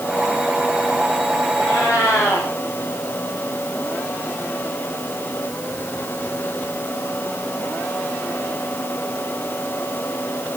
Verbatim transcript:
(no speech)